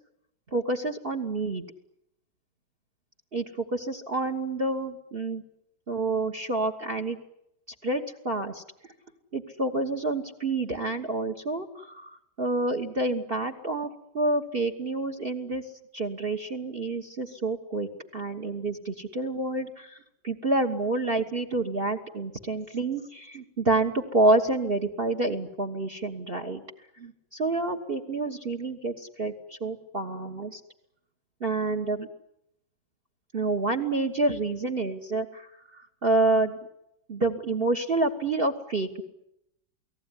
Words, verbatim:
focuses on need. It focuses on the mm, oh, shock, and it spreads fast. It focuses on speed, and also uh, the impact of uh, fake news in this generation is so quick, and in this digital world people are more likely to react instantly than to pause and verify the information, right? So yeah, fake news really gets spread so fast, and um, now one major reason is uh, uh, the emotional appeal of fake